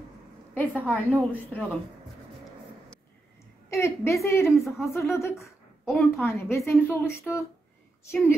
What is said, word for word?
beze haline oluşturalım. Evet, bezelerimizi hazırladık. on tane bezemiz oluştu. Şimdi